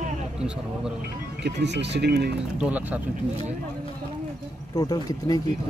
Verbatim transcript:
तीन सौ बराबर। कितनी सब्सिडी मिलेगी? दो लाख सात सौ मिलेगी। टोटल कितने की